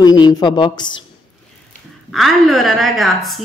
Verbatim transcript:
in info box. Allora ragazzi,